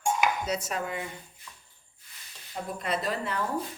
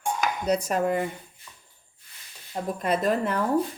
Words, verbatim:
That's our avocado. Now,